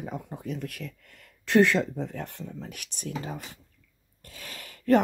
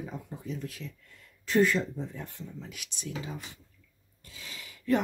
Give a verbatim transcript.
auch noch irgendwelche Tücher überwerfen, wenn man nichts sehen darf. Ja,